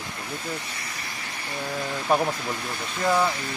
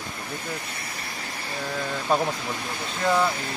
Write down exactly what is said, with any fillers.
Πολίτες. Ε, παγόμαστε στην πολιτική εργασία.